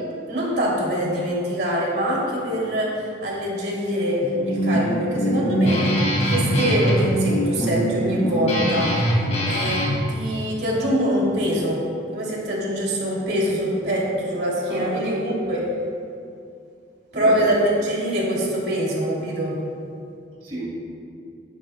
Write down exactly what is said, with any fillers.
non tanto per dimenticare, ma anche per alleggerire il carico, perché secondo me queste notizie che tu senti ogni volta eh, ti, ti aggiungono un peso, come se ti aggiungessero un peso sul petto, sulla schiena, quindi comunque provi ad alleggerire questo peso, capito? Sì.